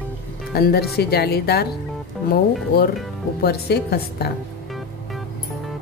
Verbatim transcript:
अंदर से जालीदार, मऊ और ऊपर से खस्ता।